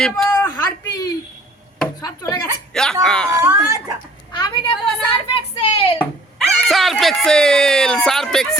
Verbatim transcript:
Harpy সব চলে গেছে। আমি নেব Surf Excel, Surf Excel, Surf Excel.